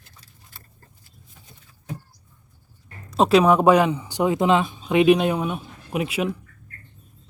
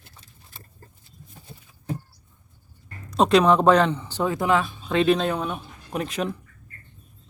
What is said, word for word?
Okay mga kabayan, so ito na, ready na yung ano, connection.